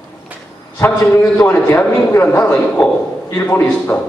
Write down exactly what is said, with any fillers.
삼십육 년 동안에 대한민국이라는 나라가 있고 일본이 있었다.